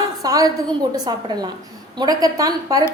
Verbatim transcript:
சாதத்துக்கும் போட்டு சாப்பிடலாம். முடக்கத்தான் பருப்பு